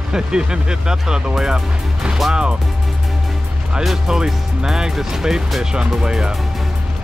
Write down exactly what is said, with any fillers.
He didn't hit nothing on the way up. Wow. I just totally snagged a spade fish on the way up.